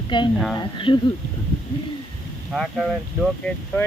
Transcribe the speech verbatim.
કઈ ના લાકડું હા કલર ડોકે